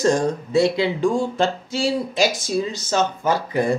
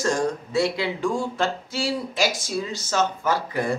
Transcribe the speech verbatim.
they can do thirteen x units of work